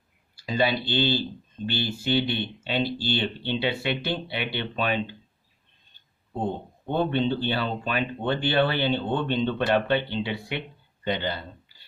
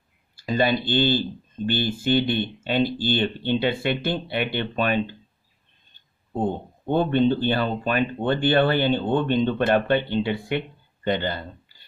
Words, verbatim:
line A, B, C, D and E, F intersecting at a point O. O बिंदु, यहाँ वो point O दिया हुआ है, यानी O बिंदु पर आपका इंटरसेक्ट कर रहा है।